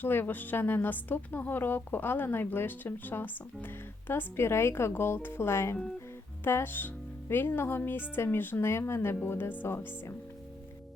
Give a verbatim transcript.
Можливо, ще не наступного року, але найближчим часом. Та спірейка Gold Flame. Теж вільного місця між ними не буде зовсім.